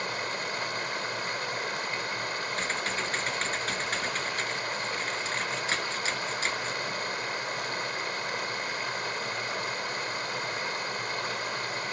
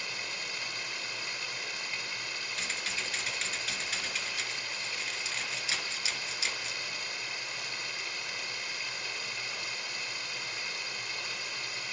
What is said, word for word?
(no speech)